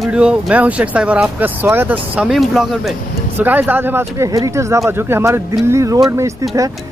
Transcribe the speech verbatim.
Video मैं हूं शेख साहिब और आपका स्वागत है समीम ब्लॉगर में। सो गाइस आज हम आ चुके हैं हेरिटेज ढाबा जो कि हमारे दिल्ली रोड में स्थित है।